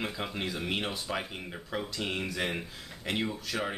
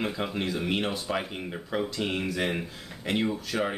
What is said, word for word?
The company's amino spiking their proteins, and and you should already